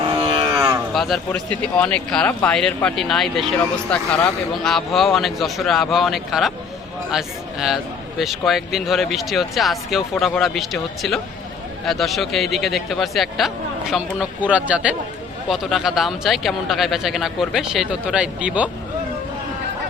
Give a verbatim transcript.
বাজার পরিস্থিতি অনেক খারাপ, বাইরের পার্টি নাই, দেশের অবস্থা খারাপ এবং আবহাওয়া অনেক, যশোরের আবহাওয়া অনেক খারাপ। আজ বেশ কয়েকদিন ধরে বৃষ্টি হচ্ছে, আজকেও ফোঁটা ফোঁটা বৃষ্টি হচ্ছিল। দর্শক এই দিকে দেখতে পাচ্ছি একটা সম্পূর্ণ কুরাত জাতের, কত টাকা দাম চাই, কেমন টাকায় বেচা কেনা করবে সেই তথ্যটাই দিব।